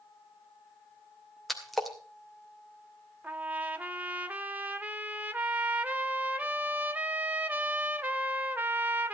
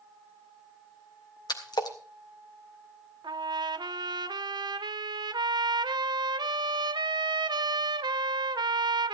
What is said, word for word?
(no speech)